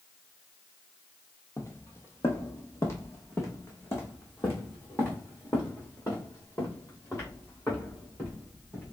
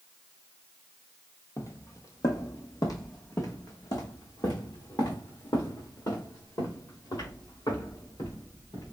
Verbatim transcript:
(no speech)